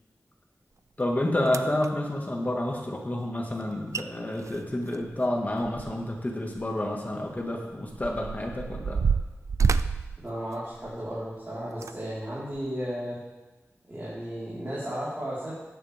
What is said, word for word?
طب انت هتعرف ناس مثلا بره مصر تروح لهم مثلا، ت- تد- تقعد معاهم مثلا وانت بتدرس بره مثلا او كده في مستقبل حياتك ولا؟ لا ما اعرفش حد بره بصراحة، بس يعني عندي آه، يعني ناس اعرفها